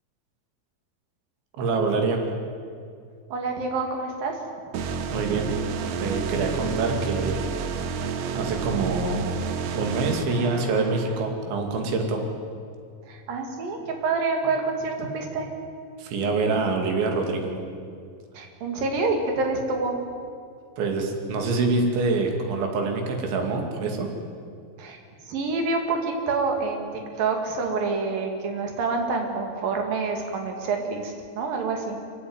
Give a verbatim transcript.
Hola Valeria, Hola Diego, ¿cómo estás? muy bien. Te quería contar que hace como un mes fui a Ciudad de México a un concierto. Ah, sí, qué padre. ¿A cuál concierto fuiste? Fui a ver a Olivia Rodrigo. ¿En serio? ¿Y qué tal estuvo? Pues no sé si viste como la polémica que se armó por eso. Sí, vi un poquito en TikTok sobre que no estaban tan conformes con el setlist, ¿no? Algo así.